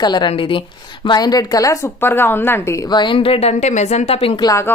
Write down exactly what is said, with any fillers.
Colour అండి, ఇది wine red colour super గా ఉందండి. వైన్ రెడ్ అంటే మెజంతా పింక్ లాగా